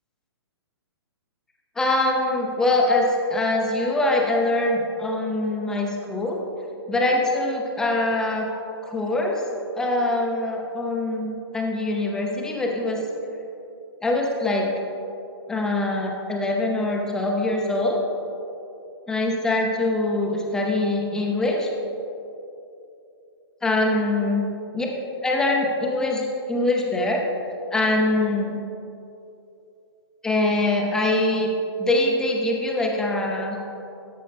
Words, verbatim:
Um, well, as as you, I, I learned on my school, but I took a course uh on on the university, but it was I was like uh eleven or twelve years old, and I started to study English. And yeah, I learned English English there, and uh, I they they give you like a